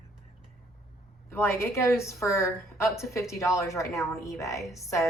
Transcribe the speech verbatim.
Like, it goes for up to fifty dollars right now on eBay. So